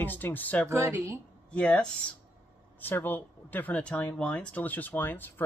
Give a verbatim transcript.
tasting several. Goody. Yes, several different Italian wines, delicious wines.